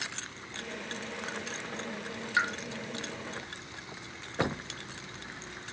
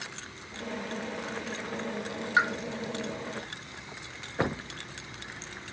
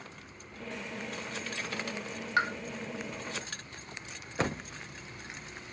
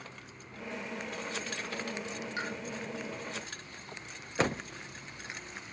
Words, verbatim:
(no speech)